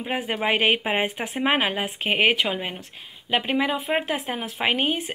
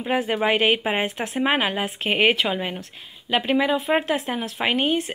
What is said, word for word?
compras de Rite Aid para esta semana, las que he hecho al menos. La primera oferta está en los Fineys,